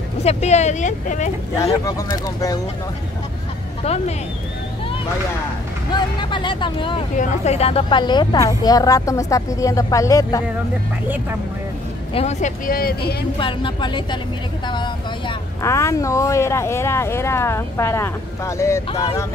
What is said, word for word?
Un cepillo de dientes, ¿ves? Ya hace poco me compré uno. Tome. Vaya. No, es una paleta, mi amor. Es que yo no estoy dando paletas. Hace rato me está pidiendo paleta. ¿De dónde es paleta, mujer? Es un cepillo de dientes. Para una paleta, le mire que estaba dando allá. Ah, no, era, era, era para... Paleta, dame.